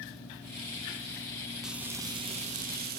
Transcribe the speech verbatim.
(no speech)